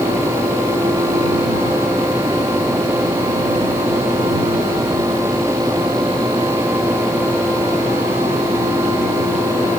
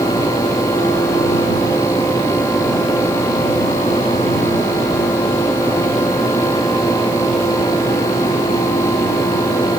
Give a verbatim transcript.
(no speech)